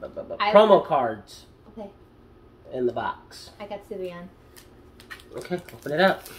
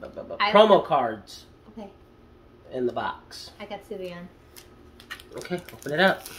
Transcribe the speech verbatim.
promo cards. Okay. In the box. I got Sivian. Okay, open it up.